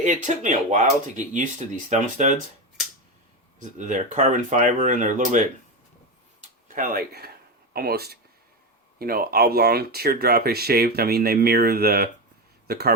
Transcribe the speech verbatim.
It took me a while to get used to these thumb studs. They're carbon fiber and they're a little bit kind of like almost, you know, oblong, teardrop-ish shaped. I mean, they mirror the the carbon